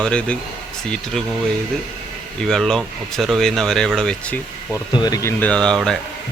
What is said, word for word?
അവരിത് seat remove ചെയ്ത് ഈ വെള്ളം ഒബ്സർവ് ചെയ്യുന്നവരെ ഇവിടെ വെച്ച് പുറത്ത് വരിക്കുന്നുണ്ട്. അതവിടെ